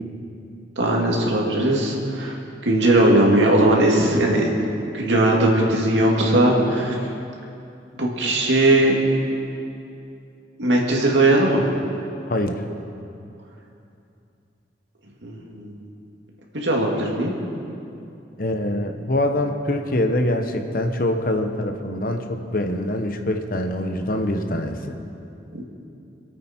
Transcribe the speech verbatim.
Daha ne sorabiliriz? Güncel oynamıyor. O zaman es yani güncel oynadığım bir dizi yoksa bu kişi Manchester'da oynadı mı? Hayır. Hmm. İpucu alabilir miyim? Ee, bu adam Türkiye'de gerçekten çoğu kadın tarafından çok beğenilen üç beş tane oyuncudan bir tanesi.